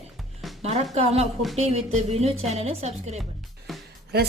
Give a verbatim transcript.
மறக்காம foodie with Vinu சேனலை subscribe பண்ணுங்க.